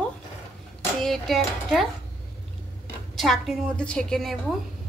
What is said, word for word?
এটা একটা ছাঁকনির মধ্যে ছেঁকে নেব।